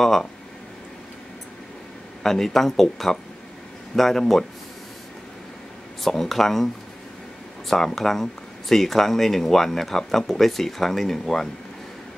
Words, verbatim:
ก็อันนี้ตั้งปลุกครับได้ทั้งหมดสองครั้งสามครั้งสี่ครั้งในหนึ่งวันนะครับตั้งปลุกได้สี่ครั้งในหนึ่งวัน